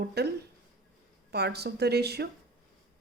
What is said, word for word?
total parts of the ratio.